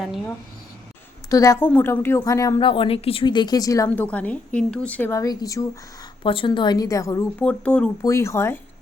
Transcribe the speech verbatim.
জানিও। তো দেখো মোটামুটি ওখানে আমরা অনেক কিছুই দেখেছিলাম দোকানে, কিন্তু সেভাবে কিছু পছন্দ হয়নি। দেখো রূপোর তো রূপোই হয়,